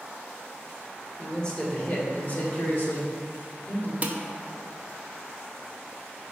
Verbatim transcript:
He winced at the hit and said curiously, hmm.